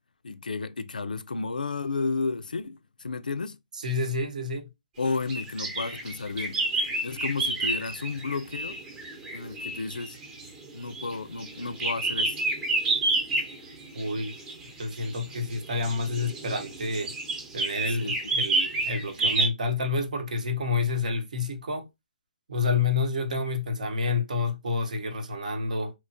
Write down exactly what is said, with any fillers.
y que, y que hables como, "Ah, ah, ah", ¿sí? ¿Sí me entiendes? Sí, sí, sí, sí, sí. O en el que no puedas pensar bien. Es como si tuvieras un bloqueo en el que te dices, no puedo, no, no puedo hacer esto. Uy, yo siento que sí estaría más desesperante tener el, el, el bloqueo mental, tal vez porque sí, como dices, el físico, pues al menos yo tengo mis pensamientos, puedo seguir razonando,